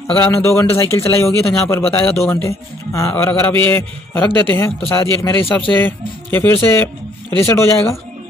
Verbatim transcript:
अगर आपने दो घंटे साइकिल चलाई होगी तो यहाँ पर बताएगा दो घंटे। और अगर आप ये रख देते हैं तो शायद ये मेरे हिसाब से ये फिर से रीसेट हो जाएगा।